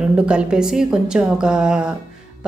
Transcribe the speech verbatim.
రెండు కలిపేసి కొంచెం ఒక